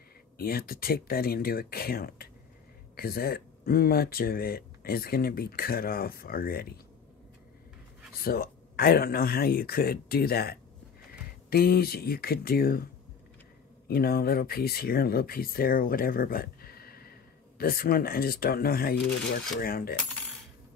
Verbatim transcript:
You have to take that into account, because that much of it is going to be cut off already. So I don't know how you could do that. These you could do, you know, a little piece here, a little piece there, or whatever, but this one, I just don't know how you would work around it.